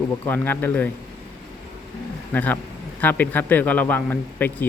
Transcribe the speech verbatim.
อุปกรณ์งัดได้เลยนะครับถ้าเป็นคัตเตอร์ก็ระวังมันไปกรีด